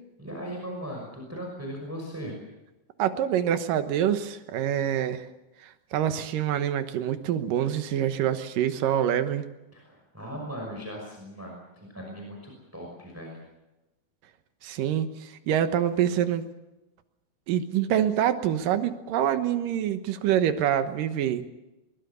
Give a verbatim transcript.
E aí, meu mano, tudo tranquilo com você? Ah, tô bem, graças a Deus. É... Tava assistindo um anime aqui muito bom, não sei se você já chegou a assistir, só leve. Ah, mano, já sim, mano. Anime muito top, velho. Sim, e aí eu tava pensando em, em perguntar a tu, sabe? Qual anime tu escolheria pra viver?